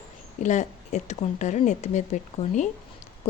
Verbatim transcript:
ఇలా ఎత్తుకుంటారు, నెత్తి మీద పెట్టుకొని